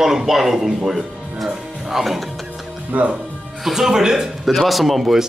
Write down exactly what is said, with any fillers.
Gewoon een bar open gooien. Ja. Ja man. Nou. Tot zover dit. Dit ja. was hem man boys.